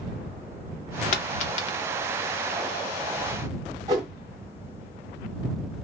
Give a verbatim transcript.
(no speech)